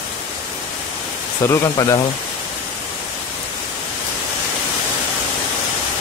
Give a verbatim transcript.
Seru kan padahal.